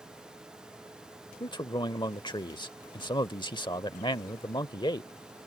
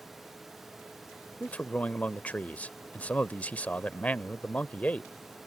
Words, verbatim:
Fruits were growing among the trees, and some of these he saw that Manu the monkey ate.